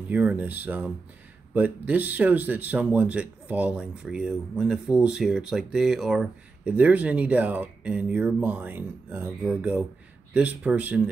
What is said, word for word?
Uranus. Um, but this shows that someone's falling for you. When the Fool's here, it's like they are, if there's any doubt in your mind, uh, Virgo, this person